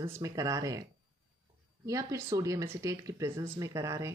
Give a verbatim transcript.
में करा रहे हैं या फिर सोडियम एसीटेट की प्रेजेंस में करा रहे हैं